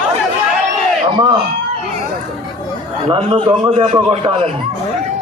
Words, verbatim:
అమ్మా నన్ను దొంగ దెబ్బ కొట్టాలని